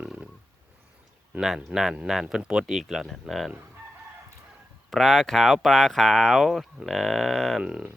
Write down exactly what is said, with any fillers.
นั่นนั่นนั่นเพิ่นปลดอีกแล้วนั่นนั่นปลาขาวปลาขาวนั่น